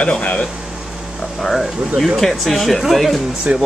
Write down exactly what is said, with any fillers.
I don't have it. Uh, Alright, you can't see shit. They can see a